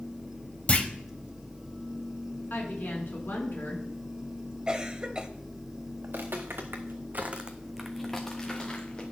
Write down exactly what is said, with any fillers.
I began to wonder